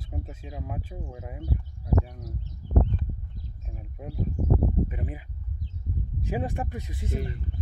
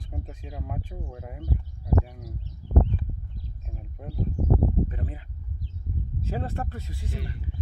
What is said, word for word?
cuenta si era macho o era hembra allá en, en el pueblo. Pero mira, ¿sí no está preciosísima? Sí.